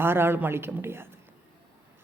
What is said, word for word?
யாராலும் அழிக்க முடியாது.